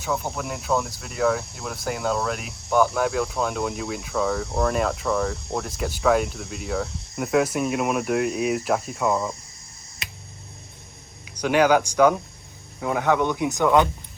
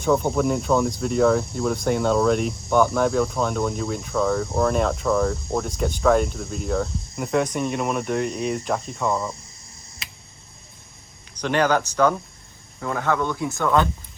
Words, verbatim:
Sure, if I put an intro on this video, you would have seen that already, but maybe I'll try and do a new intro or an outro or just get straight into the video. And the first thing you're going to want to do is jack your car up. So now that's done, we want to have a look inside